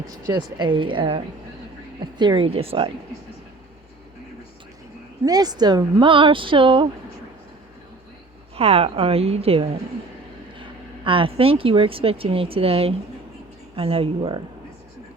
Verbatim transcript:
It's just a, uh, a theory, just like Mister Marshall. How are you doing? I think you were expecting me today. I know you were.